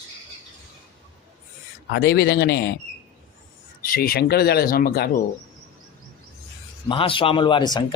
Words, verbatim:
అదేవిధంగానే శ్రీ శంకరదయాళ స్వామి గారు మహాస్వాముల వారి సంకల్ప